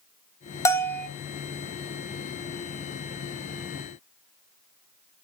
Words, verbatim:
(no speech)